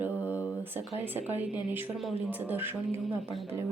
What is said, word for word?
सकाळी सकाळी ज्ञानेश्वर माऊलींचं दर्शन घेऊन आपण आपल्या